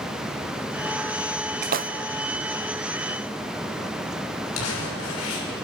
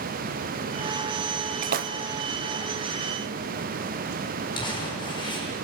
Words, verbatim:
(no speech)